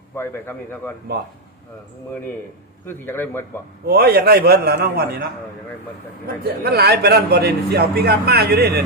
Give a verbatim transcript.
ปล่อยไปคำนี้ซะก่อนบ่เออมือนี่คือสิอยากได้หมดบ่โอ้ยอยากได้เบิดล่ะเนาะวันนี้เนาะเอออยากได้หมดมันหลายไปนั่นบ่ดิสิเอาปิกอัพมาอยู่นี่